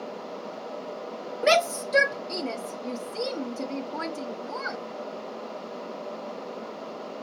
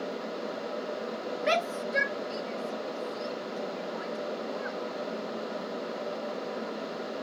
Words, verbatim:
Mister Penis, you seem to be pointing north.